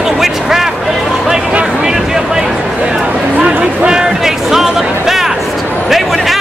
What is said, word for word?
The witchcraft that is plaguing our community of late, I declared a solemn fast. They would